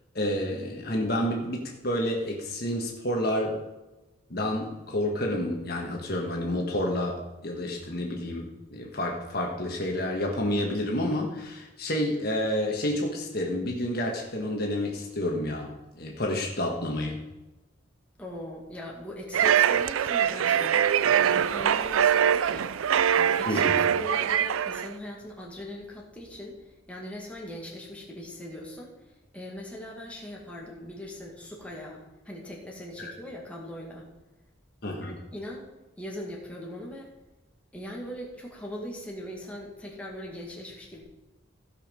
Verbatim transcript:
Ee, hani ben bir, bir tık böyle ekstrem sporlardan korkarım. Yani atıyorum hani motorla ya da işte ne bileyim e, farklı farklı şeyler yapamayabilirim ama şey e, şey çok isterim. Bir gün gerçekten onu denemek istiyorum ya. E, paraşütle atlamayı. Oo, ya bu ekstrem yani Hı ekstrem hı. sporlar zaten insanın hayatına adrenalin kattığı için yani resmen gençleşmiş gibi hissediyorsun. Ee, mesela ben şey yapardım bilirsin su kayağı. Hani tekne seni çekiyor ya kabloyla. Hı hı. İnan yazın yapıyordum onu ve e, yani böyle çok havalı hissediyor. İnsan tekrar böyle gençleşmiş gibi